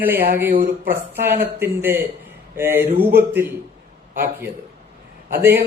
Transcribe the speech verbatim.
ാകെ ഒരു പ്രസ്ഥാനത്തിന്റെ രൂപത്തിൽ ആക്കിയത്. അദ്ദേഹം